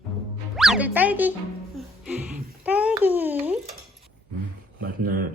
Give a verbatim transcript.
아들 딸기. 딸기. 음, 맛있네.